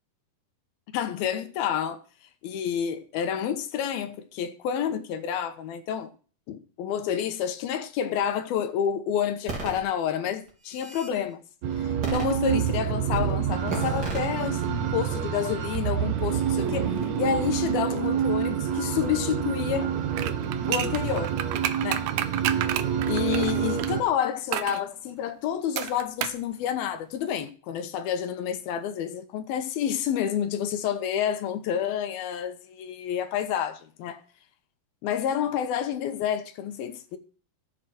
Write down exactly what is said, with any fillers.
Deve estar. E era muito estranho, porque quando quebrava, né? Então, o motorista, acho que não é que quebrava que o, o, o ônibus tinha que parar na hora, mas tinha problemas. Então o motorista ele avançava, avançava, avançava até o posto de gasolina, algum posto, não sei o quê, e ali chegava um outro ônibus que substituía o anterior, né? E, e toda hora que você olhava assim para todos os lados você não via nada. Tudo bem, quando a gente está viajando numa estrada, às vezes acontece isso mesmo, de você só ver as montanhas e a paisagem, né? Mas era uma paisagem desértica, não sei te explicar.